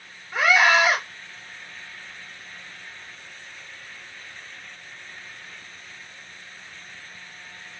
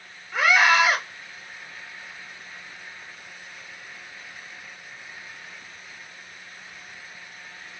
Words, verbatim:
(no speech)